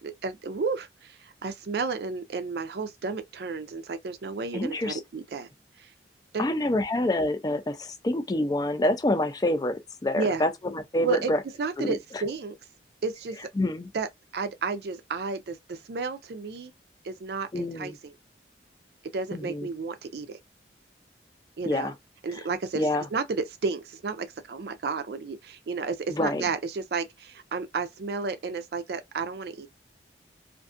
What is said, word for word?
uh, woof, I smell it and and my whole stomach turns, and it's like, "There's no way you're gonna try to Interest eat that." I There never had a a a stinky one. That's one of my favorites there. Yeah. That's one of my Well, favorite it it's breakfast not that it foods. stinks, it's just Mhm. that I I just I the the smell to me is not Mm. enticing. It doesn't make Mhm. me want to eat it, you know? Yeah. And it's like I said, it's Yeah. it's not that it stinks, it's not like it's like, "Oh my god, what do you" you know, it's it's not Right. that, it's just like, I'm I smell it and it's like that, I don't wanna eat